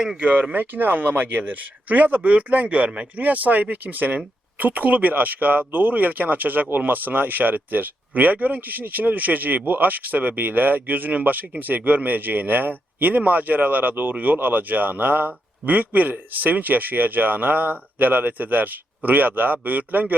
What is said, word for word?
görmek ne anlama gelir? Rüyada böğürtlen görmek, rüya sahibi kimsenin tutkulu bir aşka doğru yelken açacak olmasına işarettir. Rüya gören kişinin içine düşeceği bu aşk sebebiyle gözünün başka kimseyi görmeyeceğine, yeni maceralara doğru yol alacağına, büyük bir sevinç yaşayacağına delalet eder. Rüyada böğürtlen